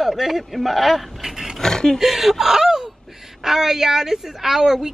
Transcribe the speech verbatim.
They hit me in my eye. Oh, all right, y'all. This is our week.